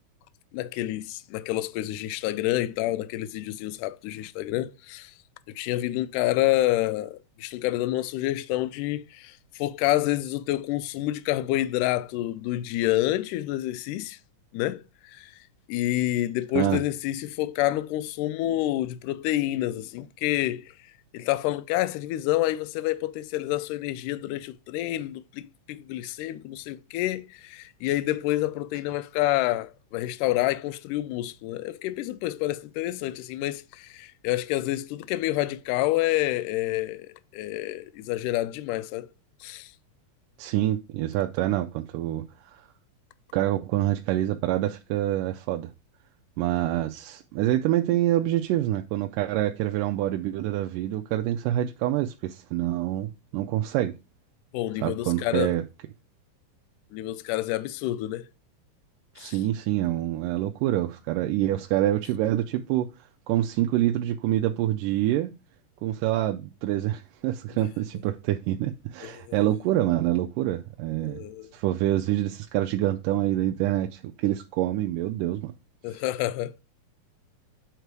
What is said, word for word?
naqueles, naquelas coisas de Instagram e tal, naqueles videozinhos rápidos de Instagram, eu tinha visto um cara, visto um cara dando uma sugestão de focar, às vezes, o teu consumo de carboidrato do dia antes do exercício, né? E depois do Ah, exercício focar no consumo de proteínas, assim, porque ele tá falando que ah, essa divisão aí você vai potencializar sua energia durante o treino, do pico pico glicêmico, não sei o quê, e aí depois a proteína vai ficar, vai restaurar e construir o músculo, né? Eu fiquei pensando, pô, isso parece interessante, assim, mas eu acho que às vezes tudo que é meio radical é, é- é exagerado demais, sabe? sim, exato. É, não. Quanto o cara, quando radicaliza a parada, fica, é foda. Mas, mas aí também tem objetivos, né? Quando o cara quer virar um bodybuilder da vida, o cara tem que ser radical mesmo, porque senão não consegue, Pô, o nível sabe? dos Quando caras, quer. o nível dos caras é absurdo, né? Sim, sim, é, um, é loucura. Os cara, e os caras é, o tipo- é do tipo, como cinco litros de comida por dia, com, sei lá, trezentas gramas de proteína. É loucura, mano, é loucura. É, se for ver os vídeos desses caras gigantão aí da internet, o que eles comem, meu Deus, mano.